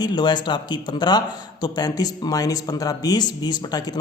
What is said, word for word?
lowest आपकी पंद्रह, तो पैंतीस माइनस पंद्रह बीस, बीस बटा कितना